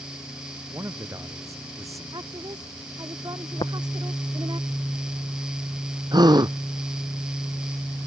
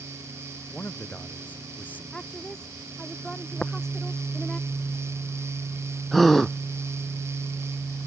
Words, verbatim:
One of the daughters was... After this, I was brought into the hospital in a...